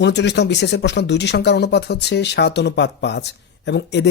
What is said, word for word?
উনচল্লিশতম BCS এর প্রশ্ন দুইটি সংখ্যার অনুপাত হচ্ছে সাত অনুপাত পাঁচ এবং এদের